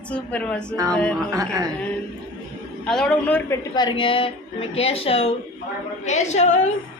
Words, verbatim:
சூப்பர்மா சூப்பர். அதோட இன்னொரு பெட்டு பாருங்க, கேஷவ் கேஷவ்